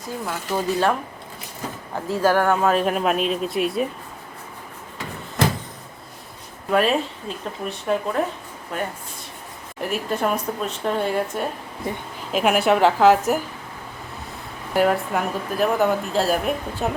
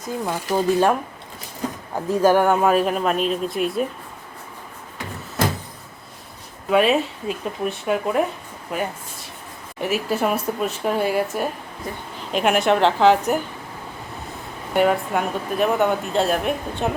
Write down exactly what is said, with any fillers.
মাকেও দিলাম, আর দিদারা আমার এখানে বানিয়ে রেখেছে এই যে। এবারে এদিকটা পরিষ্কার করে পরে আসছি। এদিকটা সমস্ত পরিষ্কার হয়ে গেছে, এখানে সব রাখা আছে। এবার স্নান করতে যাবো, তো আমার দিদা যাবে, তো চলো।